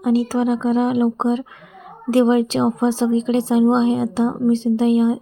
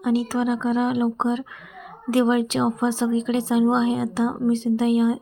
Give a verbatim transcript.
आणि त्वरा करा लवकर, दिवाळीची ऑफर सगळीकडे चालू आहे. आता मी सुद्धा या